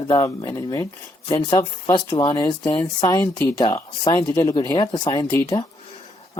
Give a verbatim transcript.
the management. Then sub first one is then sine theta. Sine theta, look at here, the sine theta.